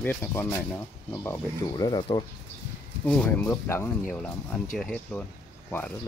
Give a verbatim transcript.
biết là con này nó nó bảo vệ đủ rất là tốt. Ui, mướp đắng là nhiều lắm, ăn chưa hết luôn, quả rất là